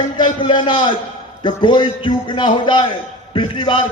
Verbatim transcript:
संकल्प लेना कि कोई चूक ना हो जाए। पिछली बार